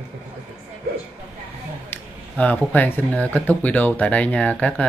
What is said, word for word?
À, Phúc Khang xin kết thúc video tại đây nha các